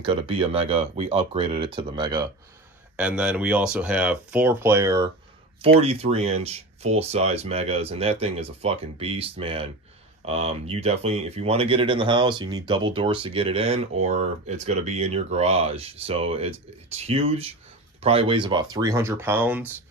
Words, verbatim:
go to be a Mega. We upgraded it to the Mega. And then we also have four-player, forty-three inch, full-size Megas, and that thing is a fucking beast, man. Um, you definitely, if you want to get it in the house, you need double doors to get it in, or it's going to be in your garage. So it's, it's huge. Probably weighs about three hundred pounds.